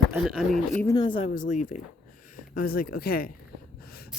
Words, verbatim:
And I mean, even as I was leaving, I was like, okay,